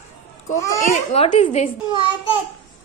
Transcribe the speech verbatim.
Coco, what is this?